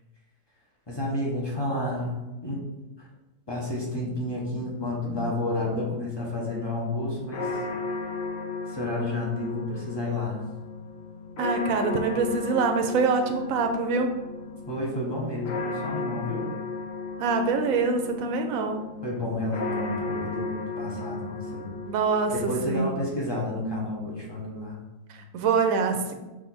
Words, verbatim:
Mas, amigo, vou te falar, hum, passei esse tempinho aqui enquanto dava o horário de eu começar a fazer meu almoço, mas esse horário já deu, vou precisar ir lá. Ai, cara, eu também preciso ir lá, mas foi ótimo o papo, viu? Foi, foi bom mesmo, não some não, viu? Ah, beleza, você também não. Foi bom relembrar um pouco do, do passado com você. Nossa, Depois você dá uma sim. pesquisada no canal, vou te falando lá. Vou olhar, sim.